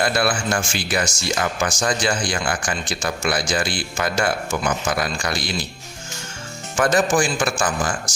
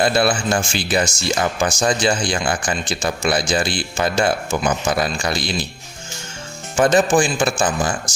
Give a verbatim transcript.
adalah navigasi apa saja yang akan kita pelajari pada pemaparan kali ini. Pada poin pertama,